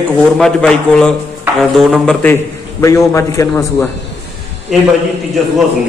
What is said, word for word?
एक होर मझ बाई कोल दो नंबर ते बई ओ मझ किन्नवां सूआ? ये बाई जी तीजा सूआ सूंदी